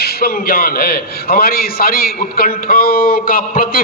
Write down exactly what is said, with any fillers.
ज्ञान है, हमारी सारी उत्कंठाओं का प्रति